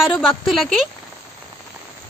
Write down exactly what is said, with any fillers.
భక్తులకి